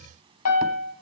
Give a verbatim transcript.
(no speech)